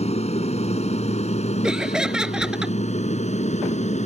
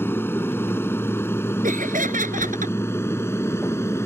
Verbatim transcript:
(no speech)